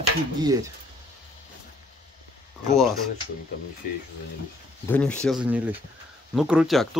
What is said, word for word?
Офигеть. Класс. Сказать, что они там не все еще занялись. Да не все занялись. Ну, крутяк.